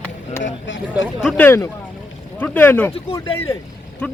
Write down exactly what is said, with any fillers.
Tudde no tudde no